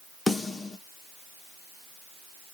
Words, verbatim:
(no speech)